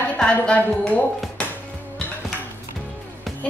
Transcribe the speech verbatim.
Kita aduk-aduk.